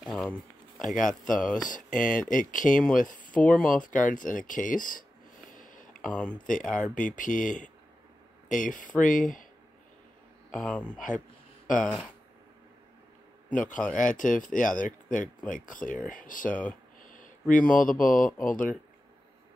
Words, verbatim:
Um, I got those, and it came with four mouth guards in a case. Um, they are B P A free, um, uh, no color additive. Yeah, they're they're like clear, so remoldable, older